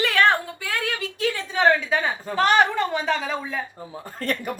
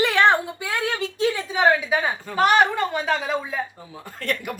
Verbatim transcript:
இல்லையா? உங்க பேரையே விக்கின்னு எத்தனை வர வேண்டியதானே? பாருன்னு அவங்க வந்தாங்கல்ல உள்ள. ஆமா, எங்க